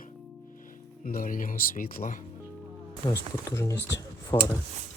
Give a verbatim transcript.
дальнього світла. Ось потужність фари.